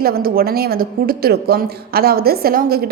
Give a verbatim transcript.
வந்து உடனே வந்து கொடுத்துருக்கும். அதாவது சிலவங்க கிட்ட